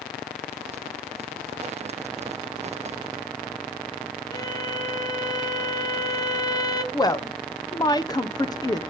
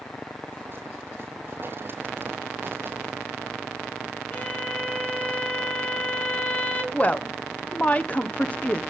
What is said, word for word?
Well, my comfort is